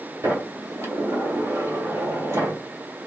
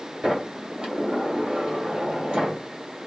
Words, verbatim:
(no speech)